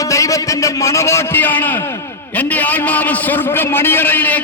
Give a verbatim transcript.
ദൈവത്തിന്റെ മണവാട്ടിയാണ്. എന്റെ ആത്മാവ് സ്വർഗ മണിയറയിലേക്ക്